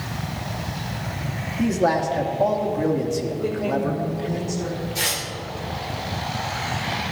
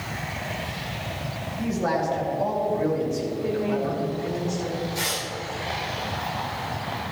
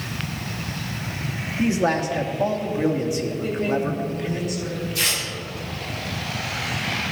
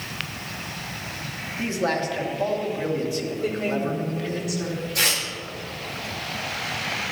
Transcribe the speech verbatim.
These last have all the brilliancy of the clever,